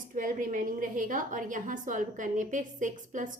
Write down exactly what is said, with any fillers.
twelve remaining रहेगा और यहाँ सॉल्व करने पे सिक्स प्लस